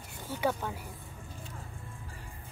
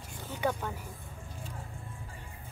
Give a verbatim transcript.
Ika Panhead.